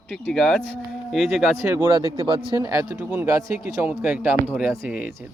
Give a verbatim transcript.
একটি গাছ, এই যে গাছের গোড়া দেখতে পাচ্ছেন, এতটুকুন গাছে কি চমৎকার একটা আম ধরে আছে। এই যে